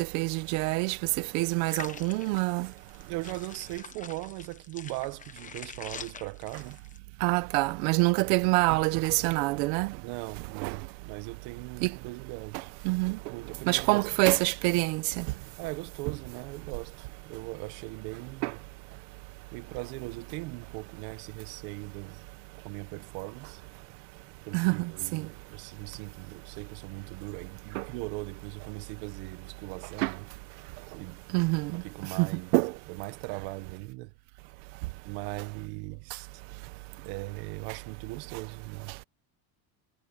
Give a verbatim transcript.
você fez de jazz? Você fez mais alguma? Eu já dancei forró, mas aqui do básico, de dois pra lá, dois pra cá, né? Ah, tá. Mas nunca teve uma aula direcionada, né? Não, não. Mas eu tenho muita e... curiosidade. Uhum. Muita mas como que foi essa experiência? Ah, é gostoso, né? Eu gosto. Eu achei bem, bem prazeroso. Eu tenho um pouco, né, esse receio do, com a minha performance. Porque Sim. Eu, eu me sinto, eu sei que eu sou muito duro. Aí piorou depois eu comecei a fazer musculação, né? E uhum. fico mais, mais travado ainda. Mas é, eu acho muito gostoso, né?